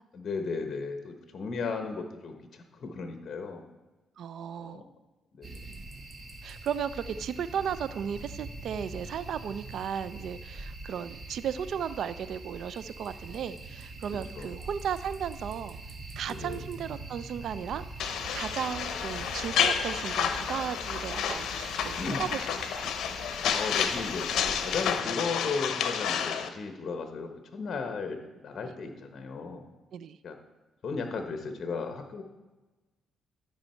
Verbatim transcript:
네네네. 또 정리하는 것도 좀 귀찮고 그러니까요. 어. 어 네네. 그러면 그렇게 집을 떠나서 독립했을 때 이제 살다 보니까 이제 그런 집의 소중함도 알게 되고 이러셨을 것 같은데 그러면 그 그쵸. 혼자 살면서 가장 네. 힘들었던 순간이랑 가장 좀 즐거웠던 순간 두 가지를 한번 좀 꼽아 보실 수 있을까요? 어 네. 근데 이제 그 가장 즐거웠던 순간은 이제 다시 돌아가서요. 그 첫날 나갈 네. 때 있잖아요. 네네. 그러니까 저는 약간 그랬어요. 제가 학교